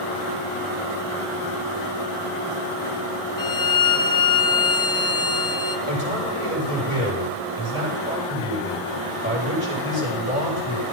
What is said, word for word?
Autonomy of the will is that attributed by which it is a law to